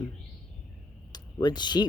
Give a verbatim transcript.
Would she